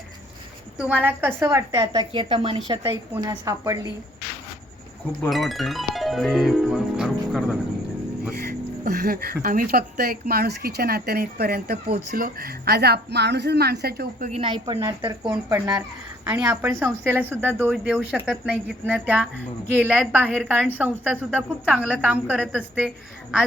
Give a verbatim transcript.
तुम्हाला कसं वाटतं आता की आता मनीषाताई पुन्हा सापडली? खूप बरं वाटतंय आणि फार उपकार झाले तुमचे बस. आम्ही फक्त एक माणुसकीच्या नात्याने इथपर्यंत पोचलो. आज आप माणूसच माणसाच्या उपयोगी नाही पडणार तर कोण पडणार? आणि आपण संस्थेला सुद्धा दोष देऊ शकत नाही जिथनं त्या गेल्यात बाहेर, कारण संस्था सुद्धा खूप चांगलं काम करत असते. आज